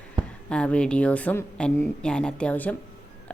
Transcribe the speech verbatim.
വീഡിയോസും ഞാൻ അത്യാവശ്യം